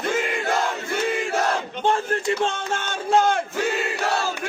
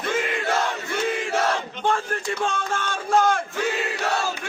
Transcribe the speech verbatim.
Freedom, freedom, বন্দী জীবন আর নয়।